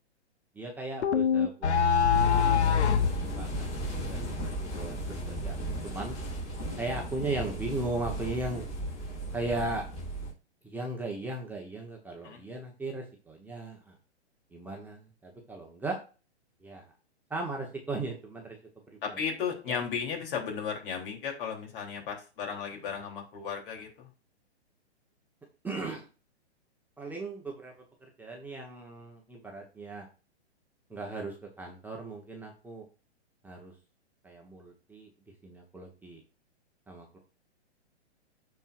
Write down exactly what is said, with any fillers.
Dia kayak berusaha buat bekerja, cuman saya akunya yang bingung, akunya yang kayak iya enggak iya enggak iya enggak, kalau iya nanti resikonya gimana, tapi kalau enggak ya sama resikonya, cuman resiko pribadi. Tapi itu nyambinya bisa bener-bener nyambi nggak kalau misalnya pas bareng lagi bareng sama keluarga gitu? Paling beberapa pekerjaan yang ibaratnya nggak harus ke kantor, mungkin aku harus kayak multi di sini, aku lagi sama